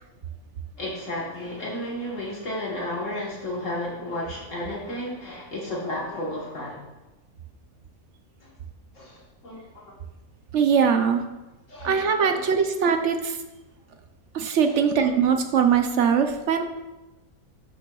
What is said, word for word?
Exactly. And when you wasted an hour and still haven't watched anything, it's a black hole of time. Yeah, I have actually started s- setting timers for myself when